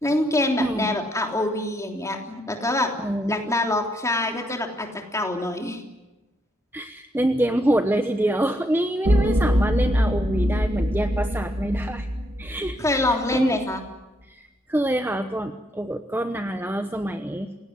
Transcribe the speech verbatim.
เล่นเกมแบอืมบแนวแบบ อาร์ โอ วี อวีอย่างเงี้ยแล้วก็แบบโอ้แร็กนาร็อกใช่ก็จะแบบอาจจะเก่าหน่อยเล่นเกมโหดเลยทีเดียวนี่ไม่ไม่สามารถเล่น อาร์ โอ วี ได้เหมือนแยกประสาทไม่ได้เคยลองเล่นต้องไหมคะเคยค่ะตอนโอ้โหก็นานแล้วสมัย